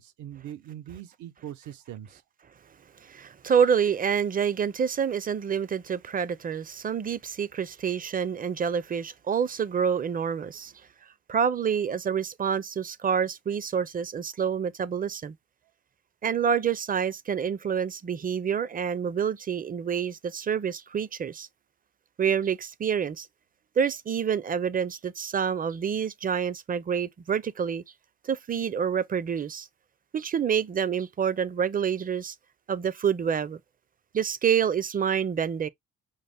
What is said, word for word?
in the in these ecosystems. Totally, and gigantism isn't limited to predators. Some deep sea crustacean and jellyfish also grow enormous, probably as a response to scarce resources and slow metabolism. And larger size can influence behavior and mobility in ways that surface creatures rarely experience. There's even evidence that some of these giants migrate vertically to feed or reproduce, which could make them important regulators of the food web. The scale is mind bending.